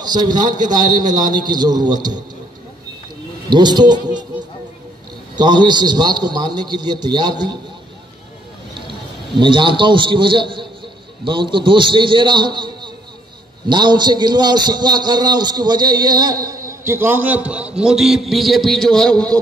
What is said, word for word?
संविधान के दायरे में लाने की जरूरत है। दोस्तों, कांग्रेस इस बात को मानने के लिए तैयार नहीं। मैं जानता हूं उसकी वजह, मैं उनको दोष नहीं दे रहा हूं, ना उनसे गिलवा और शिकवा कर रहा हूं। उसकी वजह यह है कि कांग्रेस, मोदी, बीजेपी जो है उनको